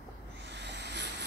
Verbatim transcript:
(no speech)